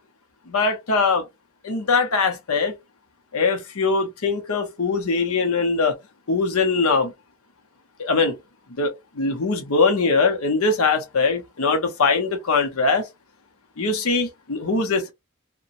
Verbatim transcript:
But uh, in that aspect, if you think of who's alien and uh, who's in uh, I mean, the who's born here in this aspect, in order to find the contrast, you see who's this.